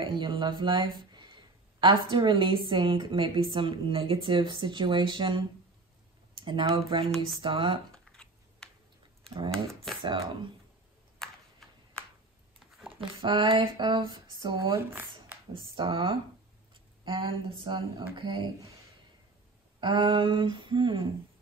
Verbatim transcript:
in your love life. After releasing maybe some negative situation, and now a brand new start. All right, so the Five of Swords, the Star, and the Sun. Okay. Um, hmm.